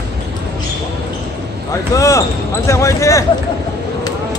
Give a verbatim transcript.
나이스! 한생 화이팅!